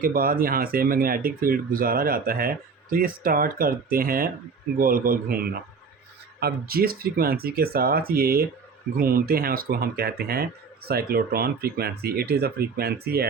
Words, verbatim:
के बाद यहाँ से मैग्नेटिक फील्ड गुजारा जाता है तो ये स्टार्ट करते हैं गोल गोल घूमना। अब जिस फ्रीक्वेंसी के साथ ये घूमते हैं उसको हम कहते हैं cyclotron frequency. It is a frequency